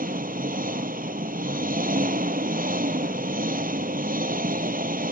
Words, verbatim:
(no speech)